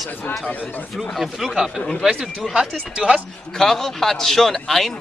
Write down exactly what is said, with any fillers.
Im Flughafen. Und weißt du, du hattest, du hast, Karl hat schon ein